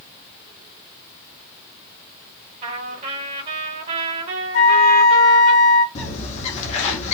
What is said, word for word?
(no speech)